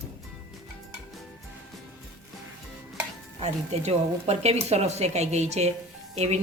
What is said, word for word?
આ રીતે જો ઉપર કેવી સરસ શેકાઈ ગઈ છે એવી